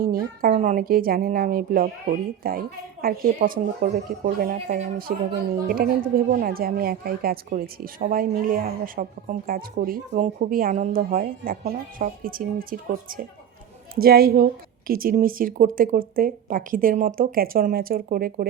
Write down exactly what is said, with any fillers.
নি, কারণ অনেকেই জানে না আমি ব্লগ করি, তাই আর কে পছন্দ করবে কে করবে না, তাই আমি সেভাবে নিই। এটা কিন্তু ভেবো না যে আমি একাই কাজ করেছি, সবাই মিলে আমরা সব রকম কাজ করি এবং খুবই আনন্দ হয়। দেখো না সব কিচিরমিচির করছে। যাই হোক, কিচিরমিচির করতে করতে পাখিদের মতো ক্যাচর ম্যাচর করে করে